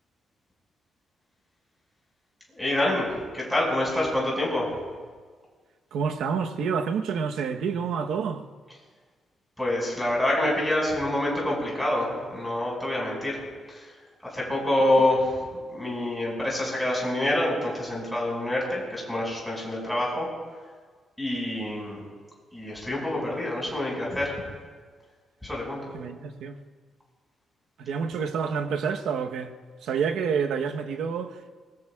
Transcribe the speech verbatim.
Hey Dani, ¿qué tal? ¿Cómo estás? ¿Cuánto tiempo? ¿Cómo estamos, tío? Hace mucho que no sé de ti, ¿cómo va todo? Pues la verdad que me pillas en un momento complicado, no te voy a mentir. Hace poco mi empresa se ha quedado sin dinero, entonces he entrado en un ERTE, que es como una suspensión del trabajo, y, y estoy un poco perdido, no sé muy bien qué hacer. Eso te ¿Qué me cuento. dices, tío? ¿Hacía mucho que estabas en la empresa esta o qué? Sabía que te habías metido.